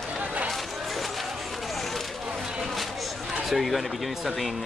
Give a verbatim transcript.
So are you going to be doing something